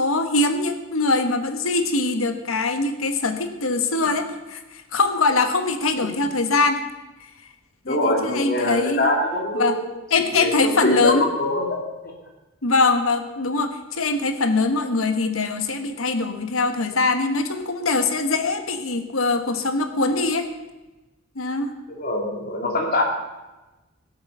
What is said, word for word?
số hiếm những người mà vẫn duy trì được cái những cái sở thích từ xưa đấy, không gọi là không bị thay đổi theo thời gian. Đúng rồi, chứ em thấy vâng, em em thấy phần lớn vâng vâng đúng rồi, chứ em thấy phần lớn mọi người thì đều sẽ bị thay đổi theo thời gian ấy. Nói chung cũng đều sẽ dễ bị cuộc sống nó cuốn đi ấy. Đó. Đúng rồi, nó phức tạp.